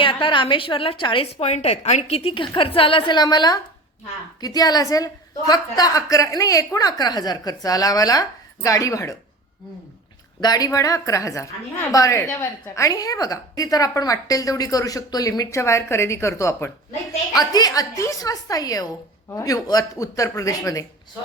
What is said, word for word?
आता रामेश्वरला चाळीस पॉइंट आहेत आणि किती खर्च आला असेल आम्हाला? किती आला असेल? फक्त अकरा नाही एकूण अकरा हजार खर्च आला आम्हाला. गाडी भाडं गाडी भाडं अकरा हजार बरं. आणि हे बघा ती तर आपण वाटेल तेवढी करू शकतो, लिमिटच्या बाहेर खरेदी करतो आपण. अति अति स्वस्त आहे हो उत्तर प्रदेशमध्ये.